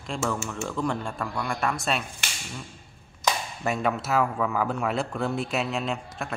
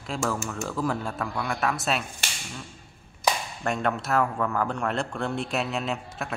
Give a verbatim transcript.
Cái bồn rửa của mình là tầm khoảng là tám xăng. Bàn đồng thau và mở bên ngoài lớp chrome niken nha anh em, rất là